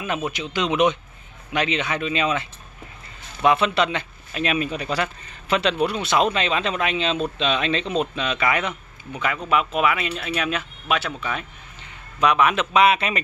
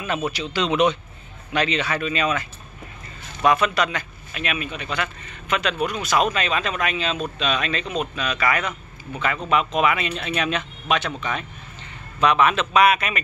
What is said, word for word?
là một triệu tư một đôi. Nay đi được hai đôi neo này. Và phân tần này, anh em mình có thể quan sát. Phân tần bốn không sáu nay bán cho một anh một anh ấy có một cái thôi. Một cái có báo có bán anh anh em nhé, ba trăm một cái. Và bán được ba cái mạch